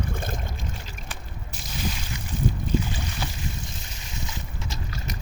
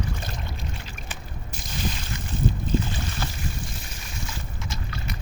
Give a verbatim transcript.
(no speech)